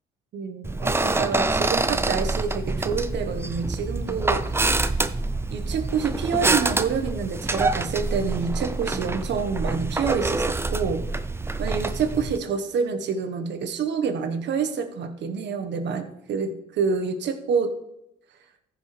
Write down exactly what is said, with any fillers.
음. 맞아요. 지금 딱 날씨 되게 좋을 때거든요. 지금도 유채꽃이 피어 있나 모르겠는데 제가 봤을 때는 유채꽃이 엄청 많이 피어 있었고, 만약 유채꽃이 졌으면 지금은 되게 수국에 많이 펴 있을 것 같긴 해요. 근데 만, 그, 그 유채꽃